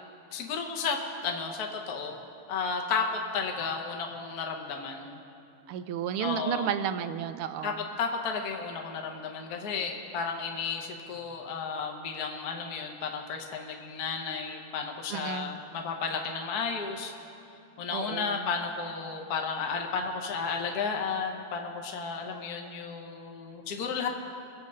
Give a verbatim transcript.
Siguro kung sa ano, sa totoo, ah, takot talaga ang una kong naramdaman. Ayun, yun no normal Oo. naman yun, oo. Takot takot talaga yung una kong naramdaman kasi parang iniisip ko, ah, bilang alam mo yun, parang first time naging nanay, paano ko siya Mm. mapapalaki ng maayos. Unang-una, Oo. paano ko parang aal paano ko siya aalagaan, paano ko siya alam mo yun, yung siguro lahat